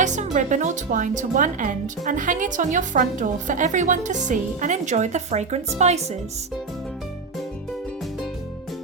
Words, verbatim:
Tie some ribbon or twine to one end and hang it on your front door for everyone to see and enjoy the fragrant spices.